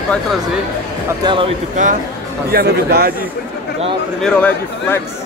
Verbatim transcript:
Vai trazer a tela oito K e a novidade da primeira O L E D Flex